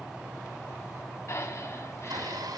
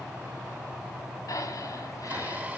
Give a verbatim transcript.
(no speech)